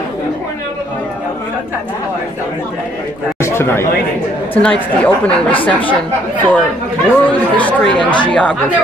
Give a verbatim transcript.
Tonight. Tonight's the opening reception for World History and Geography.